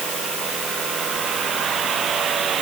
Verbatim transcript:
(no speech)